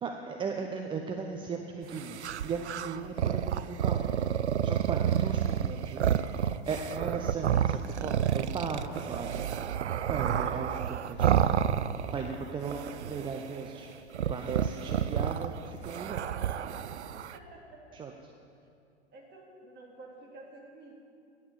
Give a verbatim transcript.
Ah, a, a, a cadernece é muito pequenina e é muito fininha para ter um local. Só que, para todos os problemas, é a cena, de certa forma, está a pai de uma cadeira às vezes, quando é assim chateada, fica melhor. Shot. Então, não pode ficar sem comigo.